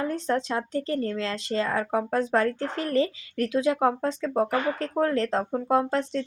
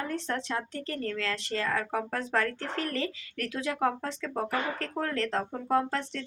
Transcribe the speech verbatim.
আলিসা ছাদ থেকে নেমে আসে আর কম্পাস বাড়িতে ফিরলে ঋতুজা কম্পাসকে বকাবকি করলে তখন কম্পাস